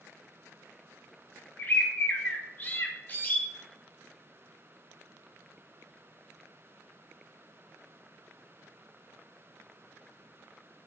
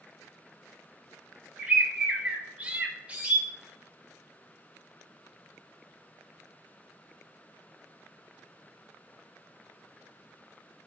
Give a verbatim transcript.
(no speech)